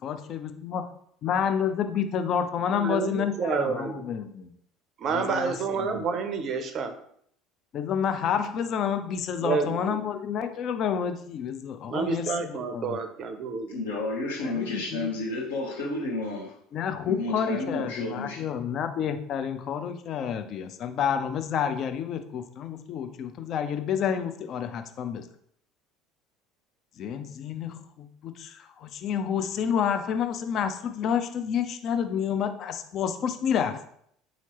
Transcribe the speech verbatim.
باشه ما من اندازه بیست هزار تومنم بازی نکردم. من بعد از اومدم پایین دیگه عشقم. بذار من حرف بزنم. من بیست هزار تومنم بازی نکردم واجی. بذار آقا مرسی دعوت کردم. داریوش نمی‌کشیدم زیرت باخته بودیم ما. نه خوب کاری کردی مهیار، نه بهترین کارو کردی. اصلا برنامه زرگری رو بهت گفتم، گفتی اوکی. گفتم زرگری بزنیم، گفتی آره حتما بزن. زین زین خوب بود حاجی. این حسین رو حرفای من واسه مسعود لاش داد، یک نداد، میومد بس باسپورس میرفت.